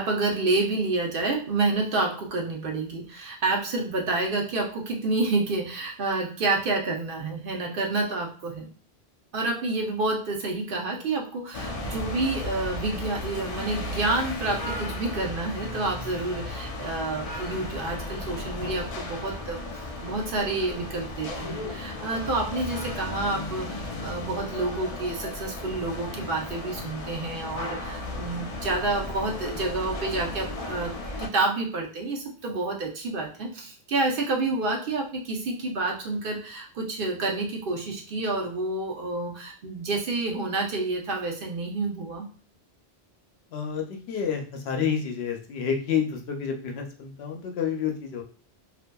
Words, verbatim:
App अगर ले भी लिया जाए, मेहनत तो आपको करनी पड़ेगी। ऐप सिर्फ बताएगा कि आपको कितनी है कि क्या क्या करना है, है ना? करना तो आपको है। और आपने ये भी बहुत सही कहा कि आपको जो भी विज्ञान माने ज्ञान प्राप्ति कुछ भी करना है तो आप ज़रूर यूट्यूब, आजकल सोशल मीडिया आपको बहुत बहुत सारे विकल्प देते हैं। अ, तो आपने जैसे कहा आप अ, बहुत लोगों की, सक्सेसफुल लोगों की बातें भी सुनते हैं और ज़्यादा बहुत जगहों पे जाके आप अ, किताब भी पढ़ते हैं, ये सब तो बहुत अच्छी बात है। क्या ऐसे कभी हुआ कि आपने किसी की बात सुनकर कुछ करने की कोशिश की और वो अ, जैसे होना चाहिए था वैसे नहीं हुआ? अ, देखिए सारी ही चीज़ें ऐसी है कि दूसरों की जब भी मैं सुनता हूँ तो कभी भी वो चीज़ हो